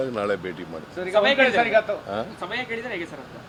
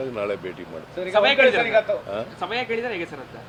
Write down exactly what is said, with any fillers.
ನಾಳೆ ಭೇಟಿ ಮಾಡ್ತೀವಿ.